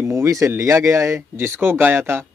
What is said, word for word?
movie से लिया गया है, जिसको गाया था